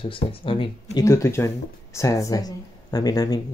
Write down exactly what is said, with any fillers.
Success. I mean, mm. itu tujuan saya, guys. I mean, I mean